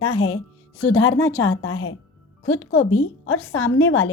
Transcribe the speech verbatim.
सीखता है, सुधारना चाहता है, खुद को भी और सामने वाले